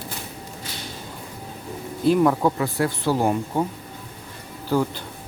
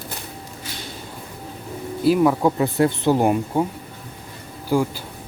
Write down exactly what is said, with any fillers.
І Марко просив соломку. Тут